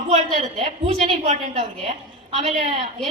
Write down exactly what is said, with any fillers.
ಹಬ್ಬ ಹೇಳ್ತಾ ಇರುತ್ತೆ, ಪೂಜೆನೇ ಇಂಪಾರ್ಟೆಂಟ್ ಅವ್ರಿಗೆ. ಆಮೇಲೆ